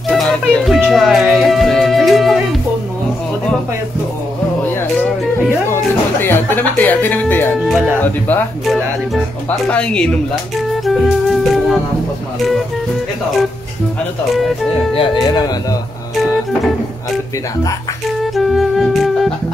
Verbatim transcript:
Ay, payat ko, Chay. Ayun pa yung phone mo. O, di ba payat ko? Oo, yan. Ayan. O, tinamit yan. Tinamit yan. Tinamit yan. Wala. O, di ba? Wala, di ba? O, parang nanginginom lang. Bunga nga mo pas magawa. Ito. Ano to? Ayan, ayan ang ano. Ating binata.